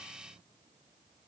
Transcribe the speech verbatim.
(no speech)